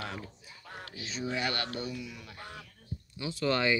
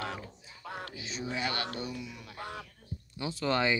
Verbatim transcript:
Wow. Boom. Also, I